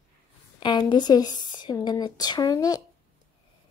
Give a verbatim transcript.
And this is, I'm gonna turn it